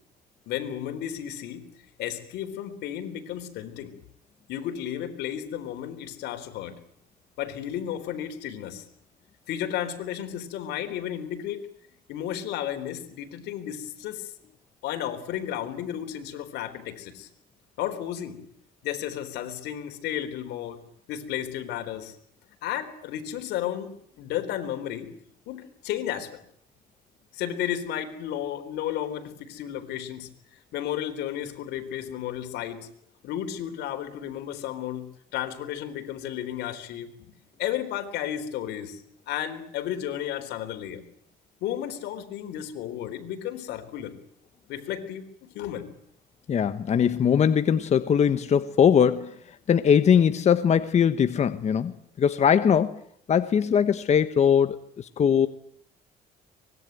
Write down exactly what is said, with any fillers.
When movement is easy, escape from pain becomes tempting. You could leave a place the moment it starts to hurt. But healing often needs stillness. Future transportation system might even integrate emotional awareness, detecting distress and offering grounding routes instead of rapid exits. Not forcing, just as a suggesting stay a little more, this place still matters. And rituals around death and memory would change as well. Cemeteries might lo- no longer to fixed locations. Memorial journeys could replace memorial sites. Routes you travel to remember someone. Transportation becomes a living archive. Every path carries stories, and every journey adds another layer. Movement stops being just forward, it becomes circular, reflective, human. Yeah, and if movement becomes circular instead of forward, then aging itself might feel different, you know. Because right now, life feels like a straight road, school,